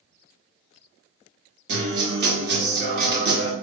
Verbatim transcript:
(no speech)